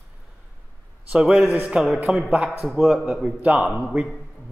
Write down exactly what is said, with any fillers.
So where does this come? Coming back to work that we've done, we